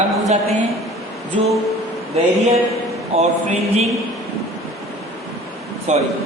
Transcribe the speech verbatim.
हो जाते हैं, जो बैरियर और फ्रिंजिंग सॉरी